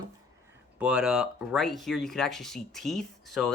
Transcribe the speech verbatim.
But uh, right here, you can actually see teeth. So